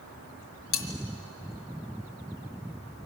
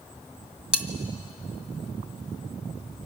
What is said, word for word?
(no speech)